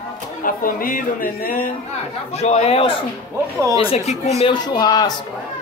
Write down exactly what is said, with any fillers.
A família, o neném, Joelson. Esse aqui comeu churrasco.